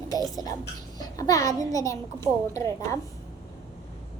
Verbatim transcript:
Guys ഇടാം. അപ്പോൾ ആദ്യം തന്നെ നമുക്ക് പൗഡർ ഇടാം.